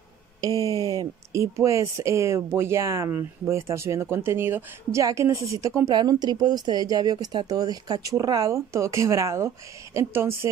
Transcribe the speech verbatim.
Eh, y pues eh, voy a voy a estar subiendo contenido, ya que necesito comprar un trípode. Ustedes ya vio que está todo descachurrado, todo quebrado, entonces